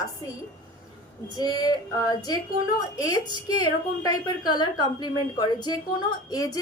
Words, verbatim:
আসি যে যে কোনো এজকে এরকম টাইপের কালার কমপ্লিমেন্ট করে, যে কোনো এজে